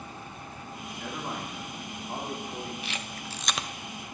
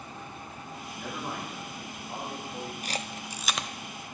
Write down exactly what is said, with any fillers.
Never mind. I'll look for you.